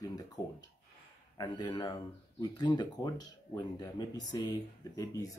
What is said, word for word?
clean the cord. And then um, we clean the cord when the, maybe say the baby is